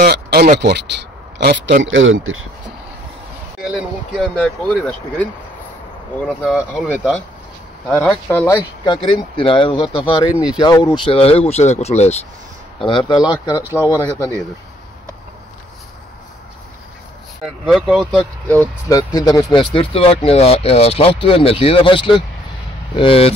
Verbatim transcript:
annarkvort, aftan eða undir. Vélin hún kemur með góðri verknigrind og náttúrulega hálfvita. Það er hægt að lækka grindina ef þú þarft að fara inn í fjárhús eða haughús eða eitthvað svoleiðis. Þannig að það er hægt að slá hana hérna niður. Vökuáttak, til dæmis með sturtuvagn eða, eða sláttuvél með hlíðarfærslu.